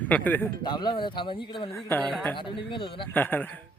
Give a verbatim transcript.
थांबला म्हणजे थांबा इकडे म्हणजे इकडे आठवणी निघत होतो ना.